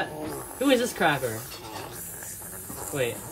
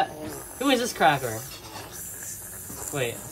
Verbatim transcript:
Who is this cracker? Wait.